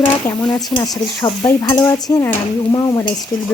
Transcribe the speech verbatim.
কেমন আছেন? আশা করি সবাই ভালো আছেন। আর আমি উমা উমা লাইফস্টাইল